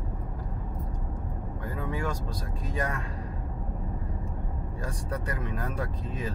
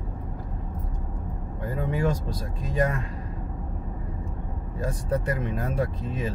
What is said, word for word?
Bueno amigos, pues aquí ya ya se está terminando aquí el